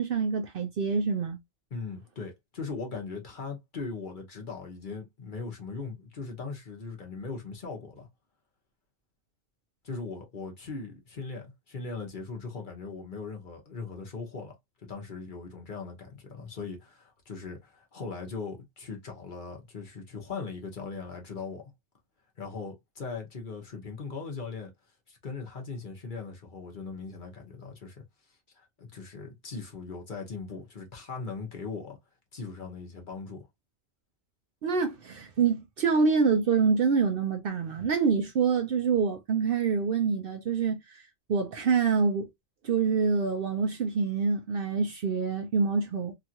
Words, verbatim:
上一个台阶是吗？嗯，对，就是我感觉他对我的指导已经没有什么用，就是当时就是感觉没有什么效果了。就是我我去训练，训练了结束之后，感觉我没有任何任何的收获了，就当时有一种这样的感觉了，所以就是后来就去找了，就是去换了一个教练来指导我，然后在这个水平更高的教练跟着他进行训练的时候，我就能明显的感觉到，就是就是技术有在进步，就是他能给我技术上的一些帮助。那你教练的作用真的有那么大吗？那你说，就是我刚开始问你的，就是我看我就是网络视频来学羽毛球，